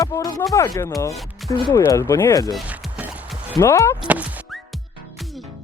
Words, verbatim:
po równowagę, no. Ty zdujesz, bo nie jedziesz. No!